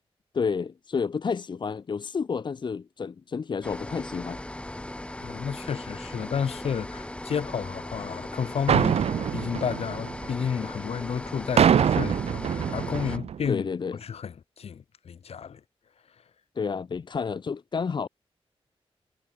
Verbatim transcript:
对，所以我不太喜欢，有试过，但是整整体来说我不太喜欢。嗯，那确实是的，但是街跑的话更方便一点，毕竟大家，毕竟很多人都住在城市里嘛，而公园并对对对不是很近，离家里。对啊，得看了就刚好。